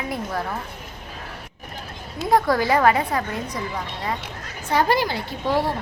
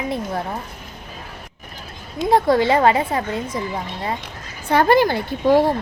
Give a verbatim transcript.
லாண்டிங் வரும். இந்த கோவிலை வட சபரின்னு சொல்லுவாங்க. சபரிமலைக்கு போகும்